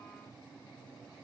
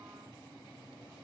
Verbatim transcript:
(no speech)